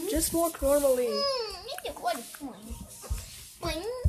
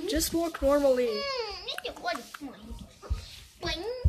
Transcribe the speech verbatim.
Just walk normally.